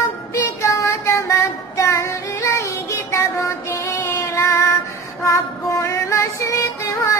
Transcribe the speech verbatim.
ربك وتبتل إليه تبتيلا رب المشرق